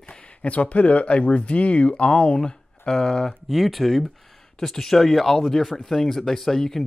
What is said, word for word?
And so I put a, a review on uh, YouTube just to show you all the different things that they say you can